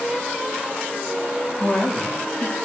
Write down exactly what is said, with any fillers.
Ouais.